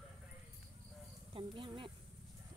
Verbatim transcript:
Cành cái hăng á.